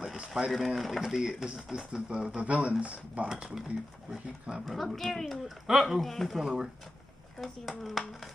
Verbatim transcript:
like a Spider-Man. It could be this is this is the the villains box would be where he kind of. Uh oh, he fell over.